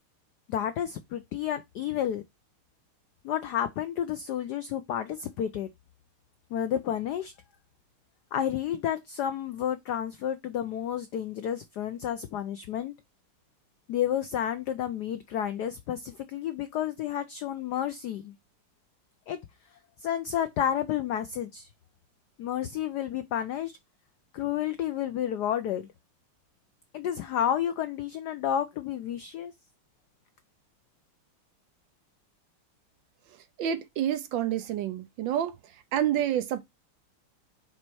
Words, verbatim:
That is pretty and evil. What happened to the soldiers who participated? Were they punished? I read that some were transferred to the most dangerous fronts as punishment. They were sent to the meat grinders specifically because they had shown mercy. It sends a terrible message. Mercy will be punished, cruelty will be rewarded. It is how you condition a dog to be vicious. It is conditioning, you know, and they